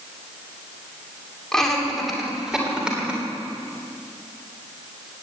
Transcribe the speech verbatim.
(no speech)